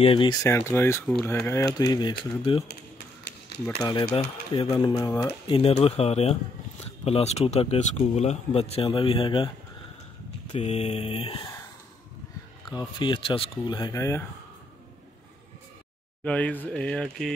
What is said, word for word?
ਇਹ ਵੀ ਸੈਂਟਨਰੀ ਸਕੂਲ ਹੈਗਾ ਆ, ਤੁਸੀਂ ਵੇਖ ਸਕਦੇ ਹੋ ਬਟਾਲੇ ਦਾ। ਇਹ ਤੁਹਾਨੂੰ ਮੈਂ ਉਹਦਾ ਇਨਰ ਦਿਖਾ ਰਿਹਾ। ਪਲੱਸ ਟੂ ਤੱਕ ਇਹ ਸਕੂਲ ਆ, ਬੱਚਿਆਂ ਦਾ ਵੀ ਹੈਗਾ ਤੇ ਕਾਫੀ ਅੱਛਾ ਸਕੂਲ ਹੈਗਾ ਆ। ਗਾਈਜ਼ ਇਹ ਆ ਕਿ